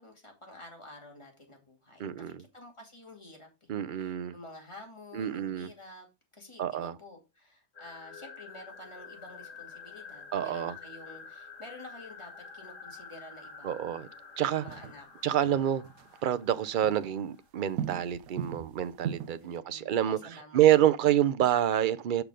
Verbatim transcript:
Yung sa pang-araw-araw natin na buhay. Mm. Nakikita mo kasi yung hirap, eh. Mm. Yung mga hamon, yung Mm. hirap. Kasi 'di ba Oo. po, ah, siyempre meron ka ng ibang responsibilidad. Meron na Oo. kayong meron na kayong dapat kinokonsidera na iba, Oo. Tsaka mga anak. tsaka alam mo, proud ako sa naging mentality mo, mentalidad niyo kasi alam Ay, mo salamat po. meron kayong bahay at me